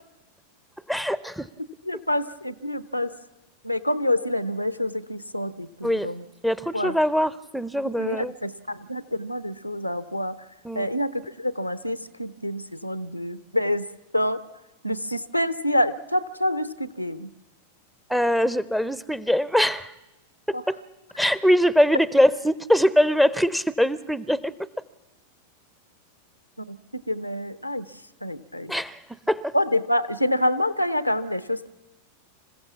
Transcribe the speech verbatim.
Je passe, et puis je passe. Mais comme il y a aussi les nouvelles choses qui sortent et tout. Oui, il y a trop de choses à voir, c'est dur de... Ouais, c'est ça, il y a tellement de choses à voir. Mm. Euh, il y a quelque chose qui a commencé, Squid Game saison deux. Best. Le suspense, il y a... Tu as, tu as vu Squid Game? Euh, j'ai pas vu Squid Game. Oh. Oui, j'ai pas vu les classiques. J'ai pas vu Matrix, j'ai pas vu Squid Game. Non, Squid Game, aïe, aïe, aïe. Au départ, généralement, quand il y a quand même des choses